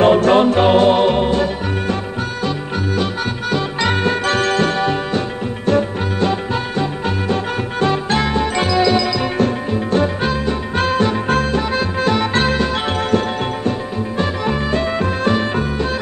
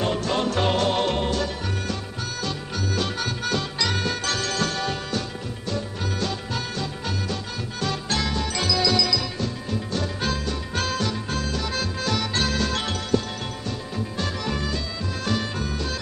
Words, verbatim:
No, no, no.